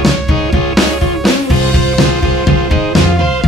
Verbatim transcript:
(no speech)